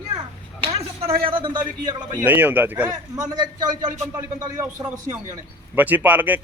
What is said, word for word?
ਮੈਂ ਸੱਤਰ ਹਜ਼ਾਰ ਦਾ ਦਿੰਦਾ ਵੀ ਕੀ ਅਗਲਾ ਬਈ ਨਹੀਂ ਆਉਂਦਾ ਅੱਜ ਕੱਲ ਮੰਨ ਕੇ ਚਾਲੀ ਚਾਲੀ ਪੰਤਾਲੀ ਪੰਤਾਲੀ ਦਾ ਉਸਰਾ ਬੱਸੀਆਂ ਆਉਂਦੀਆਂ ਨੇ ਬੱਚੀ ਪਾਲ ਕੇ